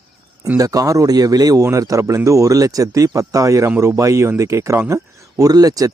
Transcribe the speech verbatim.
இந்த காரோடைய விலை ஓனர் தரப்புலேருந்து ஒரு லட்சத்தி பத்தாயிரம் ரூபாய் வந்து கேட்குறாங்க. ஒரு லட்சத்தி